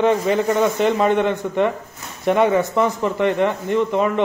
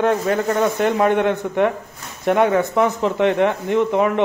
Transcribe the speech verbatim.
ಬೇರೆ ಕಡೆ ಎಲ್ಲ ಸೇಲ್ ಮಾಡಿದ್ದಾರೆ ಅನ್ಸುತ್ತೆ. ಚೆನ್ನಾಗಿ ರೆಸ್ಪಾನ್ಸ್ ಬರ್ತಾ ಇದೆ. ನೀವು ತಗೊಂಡು